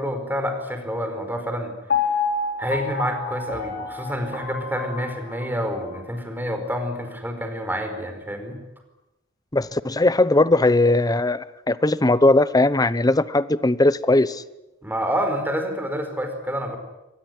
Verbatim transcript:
وبتاع، لا شايف اللي هو الموضوع فعلا هيجري معاك كويس قوي، وخصوصا ان في حاجات بتعمل مية في المية وميتين في المية وبتاع، ممكن في خلال كام يوم عادي يعني، فاهمني؟ بس مش اي حد برضه هي... هيخش في الموضوع ده، فاهم؟ يعني لازم حد يكون دارس كويس. ما اه ما انت لازم تبقى دارس كويس كده، انا